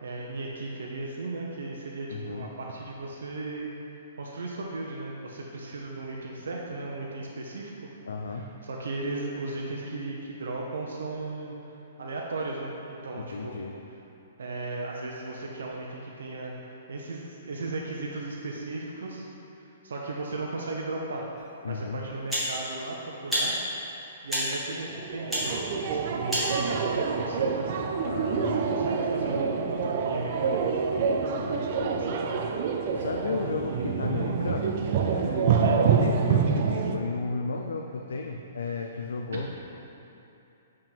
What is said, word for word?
É, em equipe ali, assim, né? Que seria tipo Uhum. uma parte de você construir sua build, né? Você precisa de um item certo, né? Um item específico. Aham. Só que eles, os itens que, que dropam são aleatórios, né? Então, tipo, Entendi. é, às vezes você quer um item que tenha esses, esses requisitos específicos, só que você não consegue dropar. Aí você Uhum. pode ir no mercado lá procurar, e aí vai ter gente que vende esse item. Aí você paga lá e consegue usar ele. Caramba, que interessante. O irmão meu que eu tenho, é, que jogou.